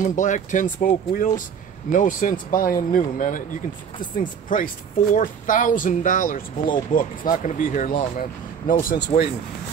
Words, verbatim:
Black ten spoke wheels, no sense buying new, man. You can, this thing's priced four thousand dollars below book. It's not going to be here long, man. No sense waiting.